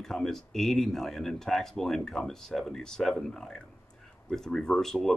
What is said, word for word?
income is eighty million dollars and taxable income is seventy-seven million dollars. With the reversal of